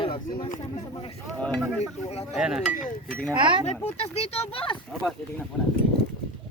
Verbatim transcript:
Uh, ayan na, titingnan. Ah, may putas dito, boss. Opo, titingnan po natin.